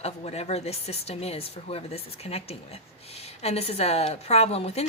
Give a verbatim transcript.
of whatever this system is for whoever this is connecting with. And this is a problem within